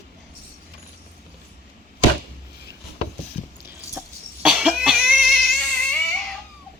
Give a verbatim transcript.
(no speech)